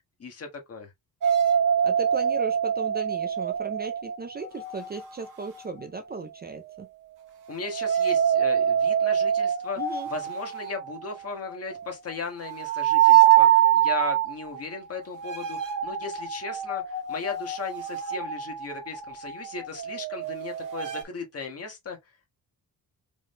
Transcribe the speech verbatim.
и все такое. А ты планируешь потом в дальнейшем оформлять вид на жительство? У тебя сейчас по учебе, да, получается? У меня сейчас есть э, вид на жительство. Угу. Возможно, я буду оформлять постоянное место жительства. Я не уверен по этому поводу. Но, если честно, моя душа не совсем лежит в Европейском Союзе. Это слишком для меня такое закрытое место.